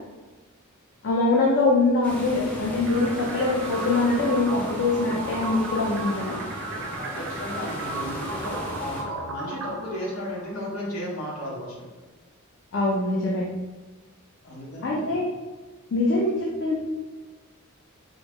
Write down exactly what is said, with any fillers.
ఆ మౌనంగా ఉండాలి అని నేను చెప్పలేకపోతున్నానంటే నేను తప్పు చేసినట్టే అని కూడా అనుకుంటాను. మనిషి తప్పు చేసినాడంటే నోట్లోంచి ఏం మాట రాదు ఫస్ట్. అవును. నిజమే. అందుకని అయితే నిజం చెప్పిన